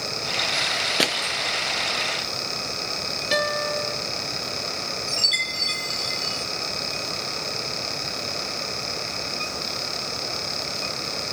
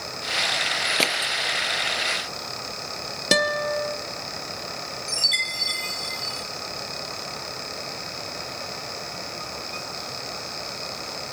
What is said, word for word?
(no speech)